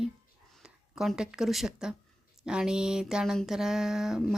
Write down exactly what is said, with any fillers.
Contact करू शकता. आणि त्यानंतर